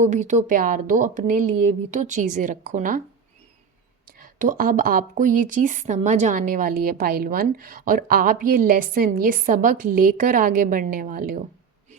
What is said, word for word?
को भी तो प्यार दो, अपने लिए भी तो चीज़ें रखो ना। तो अब आपको ये चीज़ समझ आने वाली है पाइल वन, और आप ये लेसन, ये सबक लेकर आगे बढ़ने वाले हो।